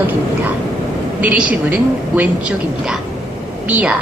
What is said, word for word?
입니다. 내리실 문은 왼쪽입니다. 미아